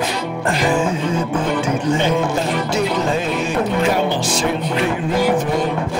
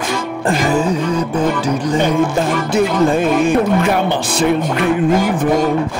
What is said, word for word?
Hey, but diddly, but diddly, got myself a river.